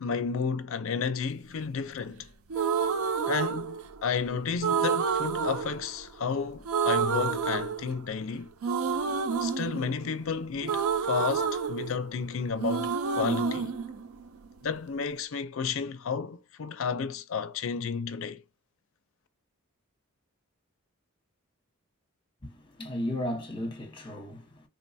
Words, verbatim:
My mood and energy feel different. And I notice that food affects how I work and think daily. Still, many people eat fast without thinking about quality. That makes me question how food habits are changing today. Uh, you're absolutely true.